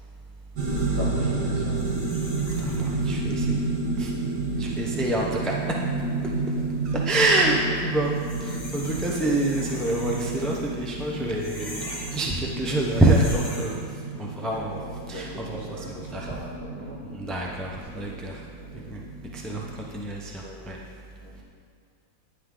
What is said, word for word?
Je vais essayer en tout cas. Bon, en tout cas c'est vraiment excellent cet échange. J'ai quelque chose à faire, donc euh, on fera on fera ça plus tard. D'accord, d'accord. Excellente continuation. Ouais.